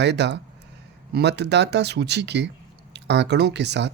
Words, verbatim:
कायदा मतदाता सूची के आंकड़ों के साथ